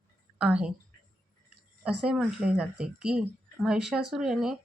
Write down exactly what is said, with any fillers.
आहे. असे म्हटले जाते की महिषासूर याने